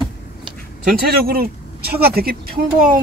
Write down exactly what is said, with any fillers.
전체적으로 차가 되게 평범